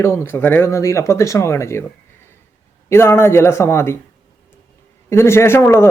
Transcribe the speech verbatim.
സരയൂ നദിയിൽ അപ്രത്യക്ഷമാവുകയാണ് ചെയ്തത്. ഇതാണ് ജലസമാധി. ഇതിന് ശേഷമുള്ളത്